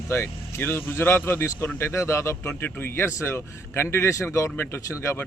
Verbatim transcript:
ఈరోజు గుజరాత్లో తీసుకున్నట్టయితే దాదాపు twenty two years continuation government వచ్చింది కాబట్టి